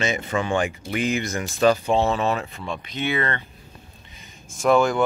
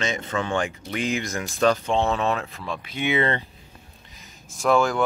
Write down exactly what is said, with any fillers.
it from like leaves and stuff falling on it from up here. Sully